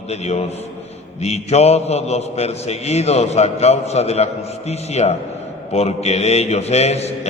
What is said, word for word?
de Dios. Dichosos los perseguidos a causa de la justicia, porque de ellos es